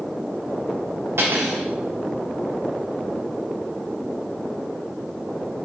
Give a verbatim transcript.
(no speech)